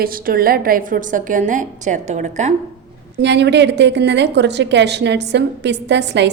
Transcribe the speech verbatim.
വെച്ചിട്ടുള്ള dry fruits ഒക്കെ ഒന്ന് ചേർത്ത് കൊടുക്കാം. ഞാനിവിടെ എടുത്തേക്കുന്നത് കുറച്ച് കാഷ്യൂ നട്ട്സും പിസ്ത സ്ലൈസ്